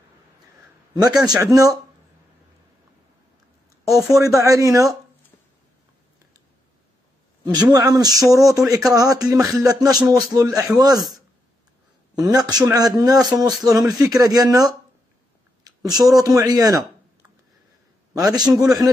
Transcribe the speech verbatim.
ما كانش عندنا أو فرض علينا مجموعة من الشروط والإكراهات اللي ما خلاتناش نوصلوا للأحواز ونناقشوا مع هاد الناس ونوصلوا لهم الفكرة ديالنا لشروط معينة. ما غاديش نقولوا حنا